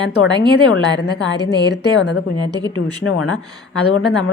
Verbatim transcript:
ഞാൻ തുടങ്ങിയതേ ഉള്ളായിരുന്നു. കാര്യം നേരത്തെ വന്നത് കുഞ്ഞാറ്റയ്ക്ക് ട്യൂഷന് പോകണം. അതുകൊണ്ട് നമ്മൾ